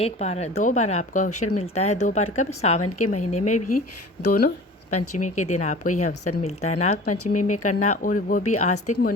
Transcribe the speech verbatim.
एक बार दो बार आपको अवसर मिलता है। दो बार कब? सावन के महीने में भी दोनों पंचमी के दिन आपको यह अवसर मिलता है नाग पंचमी में करना, और वो भी आस्तिक